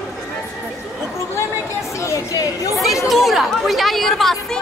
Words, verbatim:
O problema é que é assim, é que eu... Cintura! Punha aí, irmã,